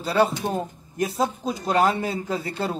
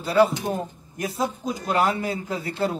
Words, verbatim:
दरख्तों, ये सब कुछ कुरान में इनका जिक्र